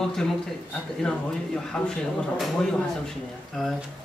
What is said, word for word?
ممكن ممكن حتى إنا هوي يحاول شيء مرة هوي وحسب شيء يعني.